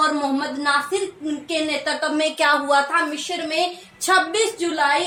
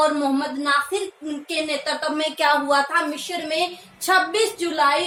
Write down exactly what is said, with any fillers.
और मोहम्मद नासिर के नेतृत्व में क्या हुआ था, मिस्र में छब्बीस जुलाई